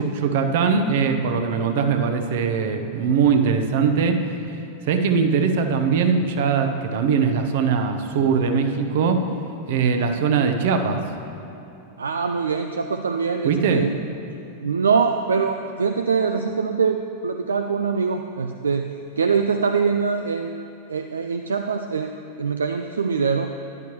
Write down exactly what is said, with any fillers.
Yucatán, eh, por lo que me contás, me parece muy interesante. Sabés que me interesa también, ya que también es la zona sur de México, eh, la zona de Chiapas. Ah, muy bien, Chiapas también. ¿Fuiste? No, pero fíjate que recientemente platicaba con un amigo este, que él ahorita está viviendo en, en, en Chiapas, en, en Mecañón Sumidero.